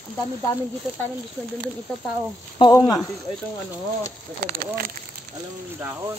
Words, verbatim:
Ang dami-dami dito tanim. Doon doon ito pa oh. Oo nga. Itong ano, kasi doon. Alam mo yung dahon.